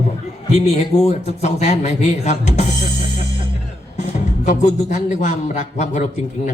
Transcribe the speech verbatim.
พี่มีให้กูสักสองแสนไหมพี่ครับขอบคุณทุกท่านด้วยความรักความเคารพจริงๆนะ